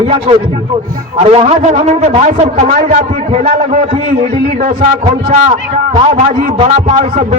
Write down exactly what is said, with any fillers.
और वहाँ जब हम उनके भाई सब कमाई जाती, ठेला लगो थी, इडली डोसा खोमचा पाव भाजी बड़ा पाव सब